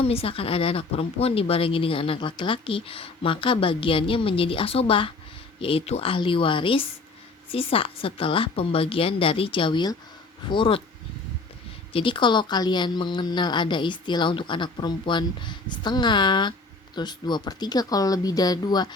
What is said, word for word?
misalkan ada anak perempuan dibarengi dengan anak laki-laki, maka bagiannya menjadi asobah, yaitu ahli waris sisa setelah pembagian dari jawil furud. Jadi kalau kalian mengenal ada istilah untuk anak perempuan setengah, terus dua per tiga kalau lebih dari dua,